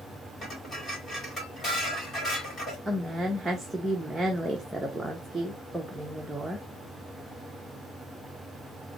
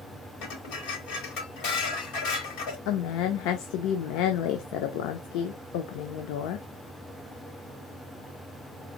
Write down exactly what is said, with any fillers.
A man has to be manly, said Oblonsky, opening the door.